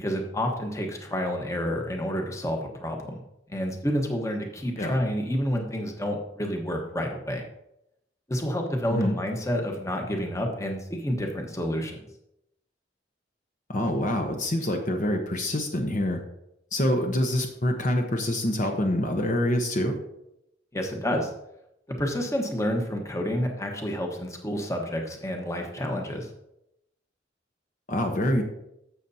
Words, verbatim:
because it often takes trial and error in order to solve a problem. And students will learn to keep Yeah. trying even when things don't really work right away. This will help develop a Mhm. mindset of not giving up and seeking different solutions. Oh, wow. It seems like they're very persistent here. So, does this per- kind of persistence help in other areas too? Yes, it does. The persistence learned from coding actually helps in school subjects and life challenges. Wow, very